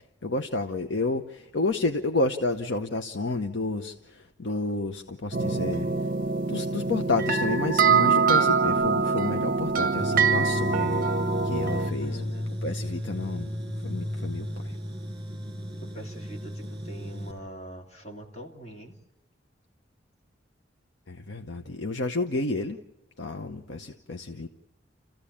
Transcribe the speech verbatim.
Eu gostava. Eu, eu gostei, do- eu gosto da- dos jogos da Sony, dos, dos, como posso dizer, dos, dos portáteis também, mas, mas do P S P foi, foi o melhor portátil assim da Sony que ela fez. O P S Vita não, foi muito, foi meio pai. O P S Vita, tipo, tem uma fama tão ruim, hein? É verdade. Eu já joguei ele, tá, no P S, P S Vita.